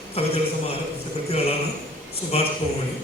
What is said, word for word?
കവിതകൾ സമാഹരിച്ച കൃതികളാണ് സുഭാഷ് പൂമണി.